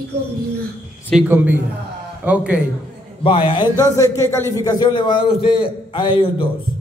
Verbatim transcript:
Sí combina. Sí combina. Ok. Vaya, entonces, ¿qué calificación le va a dar usted a ellos dos?